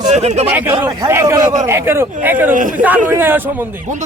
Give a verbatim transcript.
সম্বন্ধে